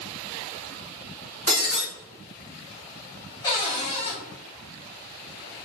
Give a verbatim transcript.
(no speech)